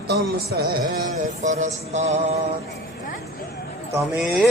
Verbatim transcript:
तुमसे परस्तार तमें